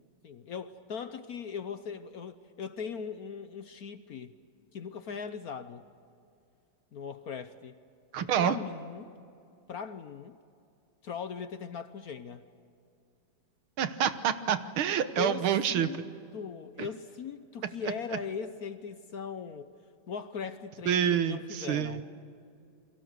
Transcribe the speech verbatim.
Sim, eu, tanto que eu vou ser, eu, eu tenho um, um, um chip que nunca foi realizado no Warcraft. Pra Qual? mim, pra mim, Troll deveria ter terminado com Jenga. É um Eu bom chip. sinto, eu sinto que era essa a intenção no Warcraft três e eles não Sim, fizeram. sim.